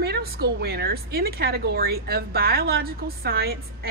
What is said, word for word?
Middle school winners in the category of Biological Science